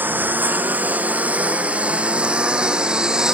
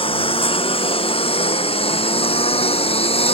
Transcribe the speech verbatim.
(no speech)